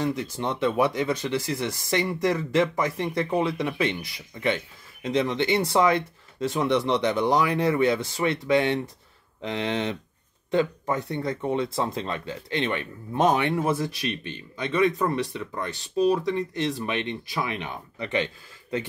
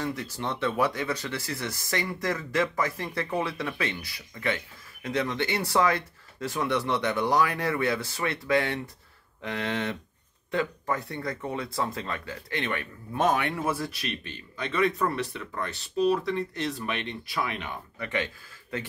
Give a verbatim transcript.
It's not a whatever. So this is a center dip, I think they call it, in a pinch. Okay, and then on the inside, this one does not have a liner. We have a sweatband uh, tip, I think they call it, something like that. Anyway, mine was a cheapie. I got it from Mister Price Sport, and it is made in China. Okay, they